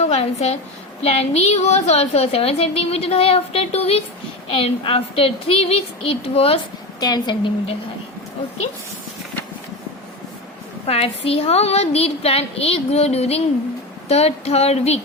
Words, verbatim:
Answer. Plan B was also seven centimeters high after two weeks, and after three weeks it was ten centimeters high. Okay. Part C. How much did plan A grow during the third week?